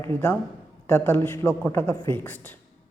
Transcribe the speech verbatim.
দাম তেতাল্লিশ লক্ষ টাকা ফিক্সড।